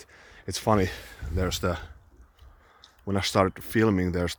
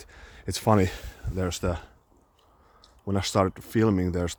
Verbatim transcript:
it's funny, there's the when I started filming, there's